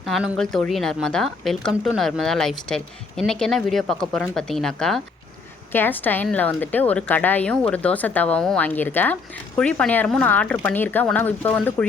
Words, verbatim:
நான் உங்கள் தோழி Narmada. Welcome to Narmada life style. இன்றைக்கி என்ன வீடியோ பார்க்க போகிறோன்னு பார்த்தீங்கன்னாக்கா, கேஸ்ட் அயனில் வந்துட்டு ஒரு கடாயும் ஒரு தோசை தவாவும் வாங்கியிருக்கேன். குழி பணியாரமும் நான் ஆர்டர் பண்ணியிருக்கேன். ஆனால் இப்போ வந்து குழி